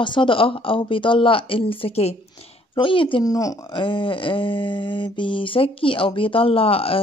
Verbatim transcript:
صدقة او بيطلع الزكاة. رؤية انه بيزكي او بيطلع